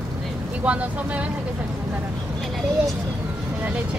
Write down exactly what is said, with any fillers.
Y cuando son bebés hay que seleccionar en la leche. En la leche.